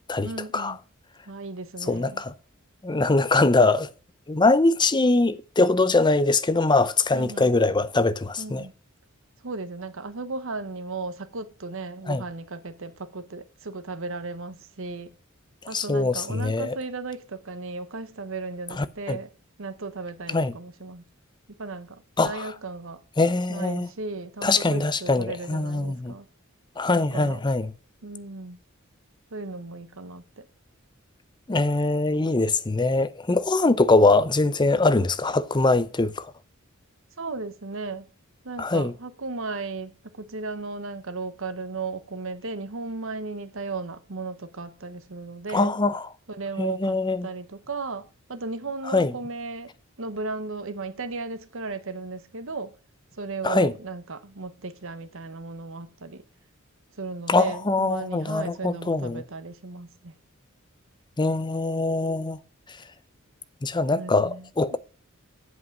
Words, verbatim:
たりとうんか、うん。あ、いいですね。そんなか、なんだかんだ、毎日ってほどじゃないですけど、まあ、二日に一回ぐらいは食べてまうん。すね。そうですよ。なんか朝ごはんにもサクッとね、ごはい。飯にかけてパクってすぐ食べられますし、あとなんそうですかお腹空ね。いた時とかにお菓子食べるんじゃなくはい。て、納豆食べたりとかはい。もします。やっぱなんか罪悪あ、感がえないえ、し、タンパ確かにク質確かに。う取れるじゃないですん。か。はいはいだから、はい。うん、そういうのもいいかなって。ええ、いいですね。ご飯とかは全然あるんですか？白米というか。そうですね。なんはい。か白米、こちらのなんかローカルのお米で日本米に似たようなものとかあったりするので、ああ、それえを買ってたえ、りとか、あと日本のおはい。米のブランド、今イタリアで作られてるんですけど、それをはい。なんか持ってきたみたいなものもあったりするのあで、たまあ、に、はい、そういうなるほのも食べど。たりしますね。ええ、じゃあなんか、はい。お、